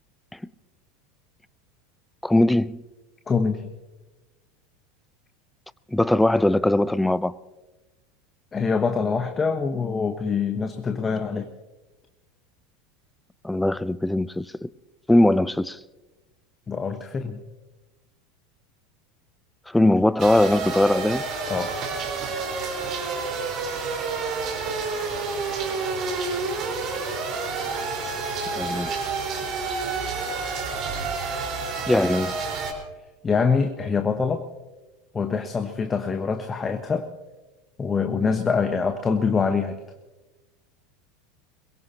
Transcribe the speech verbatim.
كوميدي. كوميدي. بطل واحد ولا كذا بطل مع بعض؟ هي بطلة واحدة والناس بتتغير عليها. الله يخرب بيت المسلسل. فيلم ولا مسلسل؟ بقى قلت فيلم. فيلم وبطل واحد الناس بتغير عليها. اه. يعني يعني هي بطلة وبيحصل فيه تغيرات في حياتها و... وناس بقى يعني أبطال بيجوا عليها كده.